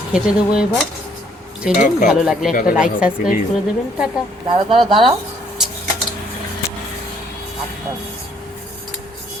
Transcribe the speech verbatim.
খেতে দেবো এবার। চলুন, ভালো লাগলে একটা লাইক সাবস্ক্রাইব করে দেবেন। টাটা। দাঁড়াও দাঁড়াও দাঁড়াও।